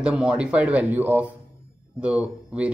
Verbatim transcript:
the modified value of the variable